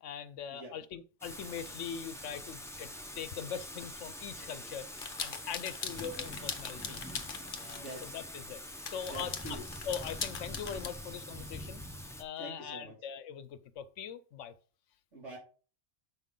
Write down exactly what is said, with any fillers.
and uh, Yeah. ultim- ultimately you try to get, take the best things from each culture and add it to your own personality. Uh, so that Yes. is it. So, uh, Yeah. uh, True. so I think thank you very much for this conversation, uh, Thank you so and much. uh, it was good to talk to you. Bye. Bye.